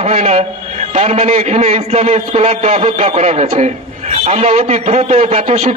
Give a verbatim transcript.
হয় না, তার মানে এখানে ইসলামী স্কলারদের অবজ্ঞা করা হয়েছে। আমরা অতি দ্রুত জাতীয়